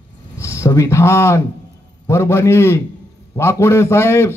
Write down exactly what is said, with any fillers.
संविधान परभणी वाकोडे साहेब